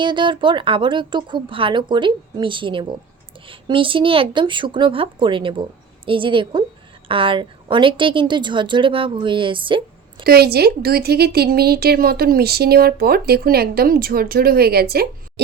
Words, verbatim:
দিয়ে দেওয়ার পর আবারও একটু খুব ভালো করে মিশিয়ে নেব। মিশিয়ে নিয়ে একদম শুকনো ভাব করে নেব। এই যে দেখুন, আর অনেকটাই কিন্তু ঝরঝরে ভাব হয়ে এসছে। তো এই যে দুই থেকে তিন মিনিটের মতন মিশিয়ে নেওয়ার পর দেখুন একদম ঝরঝরে হয়ে গেছে।